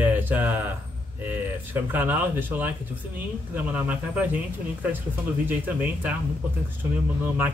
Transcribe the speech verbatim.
É, já é, se inscreve no canal, deixa o like, ativa o sininho. Se quiser mandar uma máquina pra gente, o link tá na descrição do vídeo aí também, tá? Muito importante que você tenha mandando máquina.